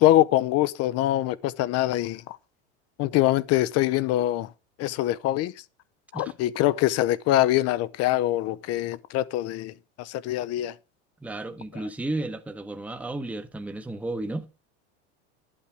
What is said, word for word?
lo hago con gusto, no me cuesta nada y últimamente estoy viendo eso de hobbies y creo que se adecua bien a lo que hago, lo que trato de hacer día a día. Claro, inclusive la plataforma Aulier también es un hobby, ¿no?